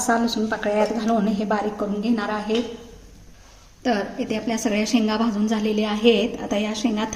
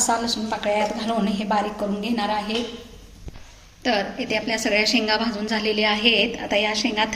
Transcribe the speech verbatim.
असा लसूण पाकळ्या यात घालून हे बारीक करून घेणार आहे। तर इथे आपल्या सगळ्या शेंगा भाजून झालेल्या आहेत। आता या शेंगा